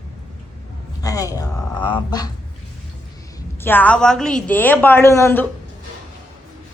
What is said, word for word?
ಅಯ್ಯೋ ಬಾ, ಯಾವಾಗಲೂ ಇದೇ ಬಾಳು ನಂದು.